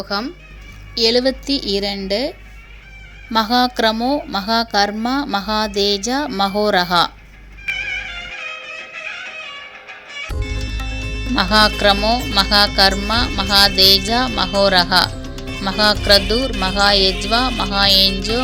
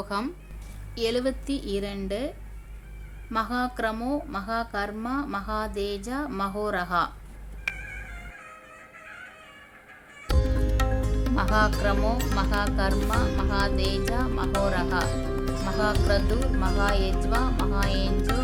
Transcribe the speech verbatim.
ஸ்லோகம் எழுபத்தி இரண்டு. மகாக்ரமோ மகாகர்மா மகாதேஜா மகோரஹா. மகாக்ரமோ மகாகர்மா மகாதேஜா மகோரஹா. மகாக்ரதுர் மகாயஜ்வா மகாயேஞ்சோ